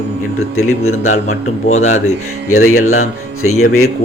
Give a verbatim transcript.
என்று தெளிவு இருந்தால் மட்டும் போதாது. எதையெல்லாம் செய்யவே